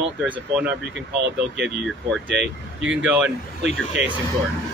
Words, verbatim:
There's a phone number you can call. They'll give you your court date. You can go and plead your case in court.